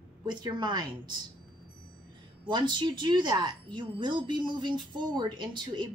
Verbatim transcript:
with your mind. Once you do that, you will be moving forward into a